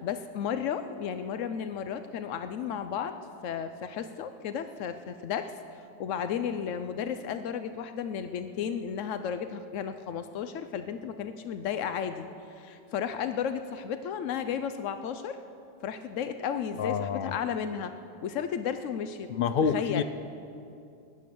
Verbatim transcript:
بس مرة يعني مرة من المرات كانوا قاعدين مع بعض في حصة كده في درس، وبعدين المدرس قال درجة واحدة من البنتين إنها درجتها كانت خمستاشر، فالبنت ما كانتش متضايقة عادي، فراح قال درجة صاحبتها إنها جايبة سبعتاشر، فراحت اتضايقت قوي ازاي صاحبتها أعلى منها وسابت الدرس ومشيت. ما هو تخيل